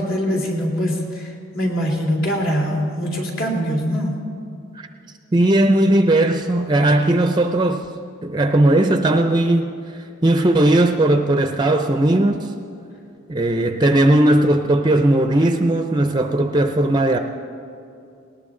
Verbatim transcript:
del vecino, pues me imagino que habrá muchos cambios, ¿no? Sí, es muy diverso. Aquí nosotros, como dices, estamos muy influidos por, por Estados Unidos. Eh, tenemos nuestros propios modismos, nuestra propia forma de